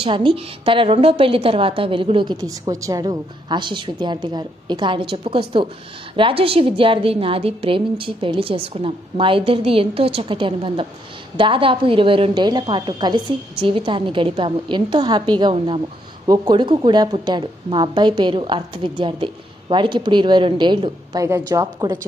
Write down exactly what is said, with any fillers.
విషయాన్ని తన రెండో పెళ్లి తర్వాత వెలుగులోకి తీసుకొచ్చాడు ఆశీష్ విద్యార్థి గారు. ఇక ఆయన చెప్పుకొస్తూ, రాజర్షి విద్యార్థి నాది ప్రేమించి పెళ్లి చేసుకున్నాం. మా ఇద్దరిది ఎంతో చక్కటి అనుబంధం. దాదాపు ఇరవై రెండేళ్ల పాటు కలిసి జీవితాన్ని గడిపాము. ఎంతో హ్యాపీగా ఉన్నాము. ఓ కొడుకు కూడా పుట్టాడు. మా అబ్బాయి పేరు అర్త్ విద్యార్థి. వాడికి ఇప్పుడు ఇరవై రెండేళ్లు, పైగా జాబ్ కూడా